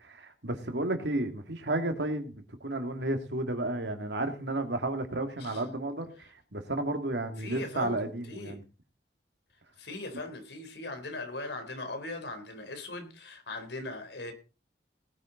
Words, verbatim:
بس بقول لك ايه، مفيش حاجه طيب تكون الوان اللي هي السوداء بقى؟ يعني انا عارف ان انا بحاول اتراوشن على قد ما اقدر، بس انا برضو يعني في يا لسه على فندم، قديمه في يعني. في يا فندم، في في عندنا الوان، عندنا ابيض، عندنا اسود، عندنا